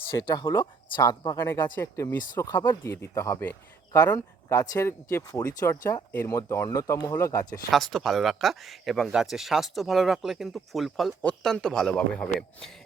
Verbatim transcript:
সেটা হলো ছাদ বাগানে গাছে একটি মিশ্র খাবার দিয়ে দিতে হবে। কারণ গাছের যে পরিচর্যা এর মধ্যে অন্যতম হলো গাছের স্বাস্থ্য ভালো রাখা, এবং গাছের স্বাস্থ্য ভালো রাখলে কিন্তু ফুল ফল অত্যন্ত ভালোভাবে হবে।